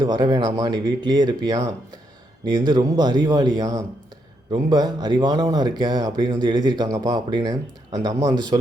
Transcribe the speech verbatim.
வர வேணாமா, நீ வீட்லேயே இருப்பியா, நீ வந்து ரொம்ப அறிவாளியா, ரொம்ப அறிவானவனாக இருக்க அப்படின்னு வந்து எழுதியிருக்காங்கப்பா அப்படின்னு அந்த அம்மா வந்து சொல்ல